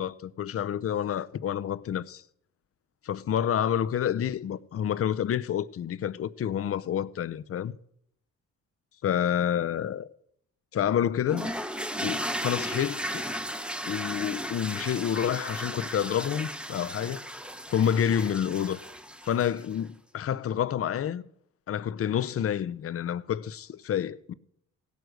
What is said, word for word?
بالظبط، كل شويه يعملوا كده وانا وانا مغطي نفسي. ففي مره عملوا كده، دي هم كانوا متقابلين في اوضتي، دي كانت اوضتي وهم في اوضه تانية، فاهم؟ ف فعملوا كده، فانا صحيت و- ومشيت ورايح عشان كنت اضربهم او حاجه، فهم جريوا من الاوضه. فانا اخدت الغطا معايا، انا كنت نص نايم يعني، انا ما كنتش فايق.